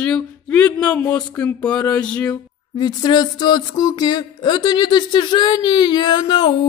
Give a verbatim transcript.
Видно, мозг им поразил. Ведь средство от скуки – это не достижение науки.